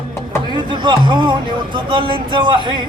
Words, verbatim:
يذبحوني وتظل انت وحيد.